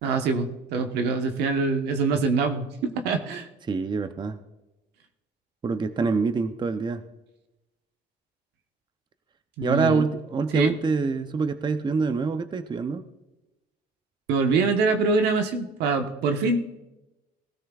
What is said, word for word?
Ah, sí, pues, está complicado. Si al final eso no hacen nada, pues. Sí, es verdad. Puro que están en meeting todo el día. Y ahora ulti- Y sí, últimamente supe que estás estudiando de nuevo. ¿Qué estás estudiando? me volví a meter a programación, pa- por fin.